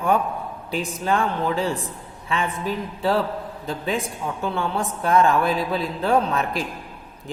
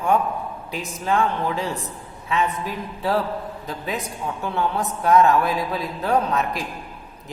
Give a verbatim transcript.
of Tesla models has been dubbed the best autonomous car available in the market.